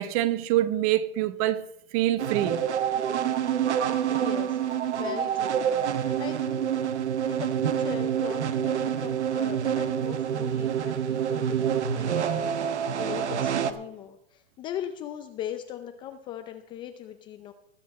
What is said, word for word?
Action should make people feel free. Yes, very true. Like in childhood, we don't uh, go fully uh, religious anymore. They will choose based on the comfort and creativity, not